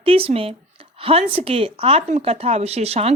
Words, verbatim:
तीस में हंस के आत्मकथा विशेषांक